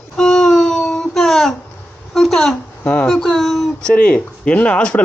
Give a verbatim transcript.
சரி என்ன ஹாஸ்பிட்டல்